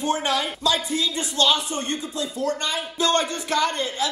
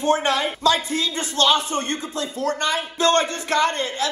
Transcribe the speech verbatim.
Fortnite? My team just lost so you can play Fortnite? No, I just got it.